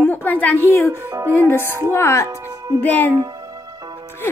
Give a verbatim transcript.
more plants down here within the slot, then